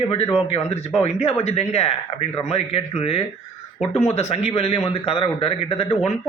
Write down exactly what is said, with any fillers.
Budget okay வந்துருச்சுப்பா, India budget எங்கே அப்படின்ற மாதிரி கேட்டு ஒட்டுமொத்த சங்கி பயிலையும் வந்து கதற விட்டார். கிட்டத்தட்ட ஒன்